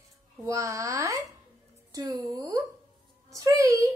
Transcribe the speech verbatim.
One, two, three.